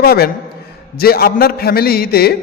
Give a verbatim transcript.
পাবেন যে আপনার ফ্যামিলিতে